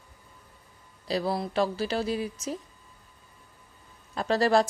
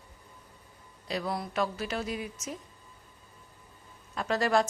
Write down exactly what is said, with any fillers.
এবং টক দইটাও দিয়ে দিচ্ছি। আপনাদের বাচ্চা